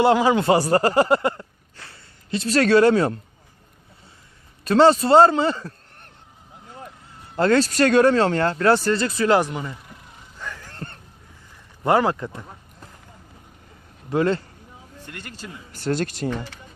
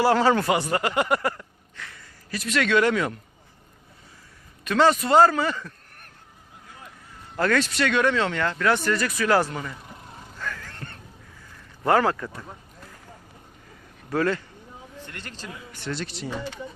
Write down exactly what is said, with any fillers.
olan var mı fazla? Hiçbir şey göremiyorum. Tümel su var mı? Aga hiçbir şey göremiyorum ya. Biraz silecek suyu lazım ona. Var mı hakikaten? Var, var. Böyle. Silecek için mi? Silecek için ya.